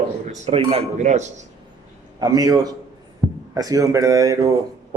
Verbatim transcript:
Reinaldo, gracias. Amigos, ha sido un verdadero